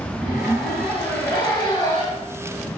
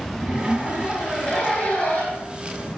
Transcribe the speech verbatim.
(no speech)